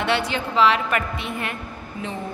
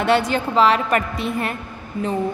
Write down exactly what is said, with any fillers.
दादाजी अखबार पढ़ती हैं? नो।